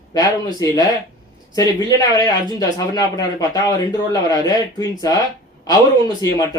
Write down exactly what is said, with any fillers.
வேற ஒன்றும் செய்யல. சரி, வில்லனா வர அர்ஜுன் தாஸ் அவர் என்ன பண்றாரு பார்த்தா அவர் ரெண்டு ரோல்ல வராரு ட்வின்ஸா, அவரும் ஒன்றும் செய்ய மாட்டார்.